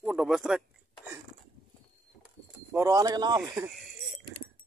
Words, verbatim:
Oh, double strike. Loro aneh kenapa?